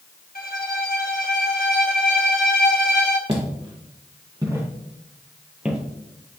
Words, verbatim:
(no speech)